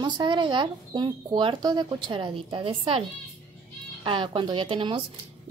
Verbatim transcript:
Vamos a agregar un cuarto de cucharadita de sal. Ah, cuando ya tenemos